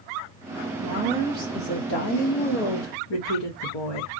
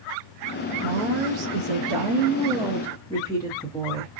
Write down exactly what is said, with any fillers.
Ours is a dying world, repeated the boy.